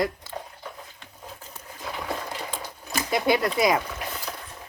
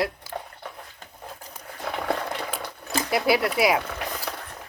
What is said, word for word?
แต่เผ็ดแต่แซ่บ